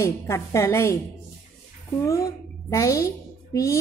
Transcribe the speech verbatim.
கட்டளை கு tie B